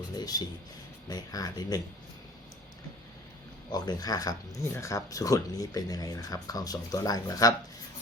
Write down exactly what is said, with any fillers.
ได้สี่ได้ห้าได้หนึ่งออกหนึ่งห้าครับนี่นะครับสูตรนี้เป็นยังไงนะครับเข้าสองตัวล่างแล้วครับ